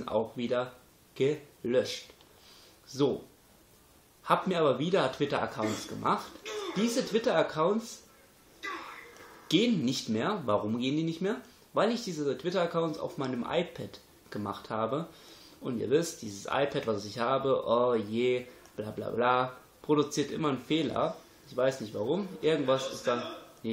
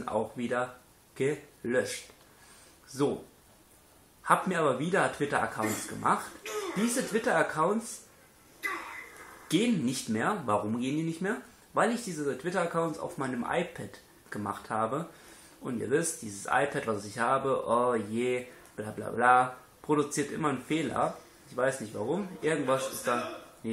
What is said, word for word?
auch wieder gelöscht. So, habe mir aber wieder Twitter-Accounts gemacht. Diese Twitter-Accounts gehen nicht mehr. Warum gehen die nicht mehr? Weil ich diese Twitter-Accounts auf meinem iPad gemacht habe. Und ihr wisst, dieses iPad, was ich habe, oh je, bla bla bla, produziert immer einen Fehler. Ich weiß nicht warum. Irgendwas ist da...